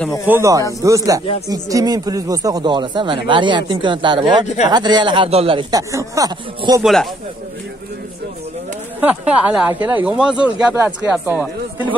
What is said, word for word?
Qo'lda oling do'stlar. ikki ming plyus bo'lsa xudo xolasa mana variant imkoniyatlari bor. Faqat real xaridorlarga. Xo'p bo'ladi. Ana akalar yomon zo'r gaplar chiqyapti.